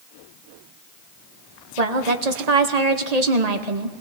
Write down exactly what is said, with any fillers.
Well, that justifies higher education in my opinion.